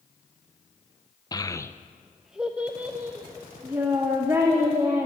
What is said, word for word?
You're running